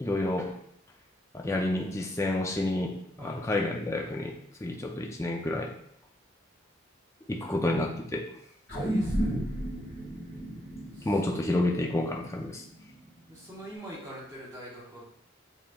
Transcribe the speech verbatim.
いろいろやりに実践をしにあの海外の大学に次ちょっといちねんくらい行くことになってて、もうちょっと広げていこうかなって感じです。その今行かれてる大学は